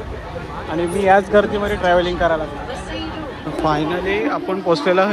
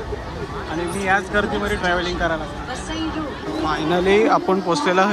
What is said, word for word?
आणि मी याच गर्दीमध्ये ट्रॅव्हलिंग करायला लागलो. फायनली आपण पोहोचलेला